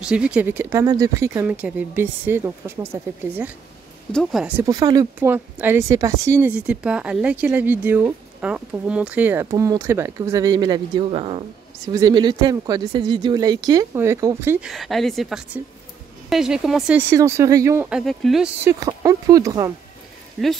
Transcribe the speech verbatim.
J'ai vu qu'il y avait pas mal de prix quand même qui avaient baissé, donc franchement ça fait plaisir. Donc voilà, c'est pour faire le point. Allez, c'est parti, n'hésitez pas à liker la vidéo, hein, pour vous montrer, pour me montrer bah, que vous avez aimé la vidéo. Bah, si vous aimez le thème quoi, de cette vidéo, likez, vous avez compris. Allez, c'est parti. Et je vais commencer ici dans ce rayon avec le sucre en poudre. Le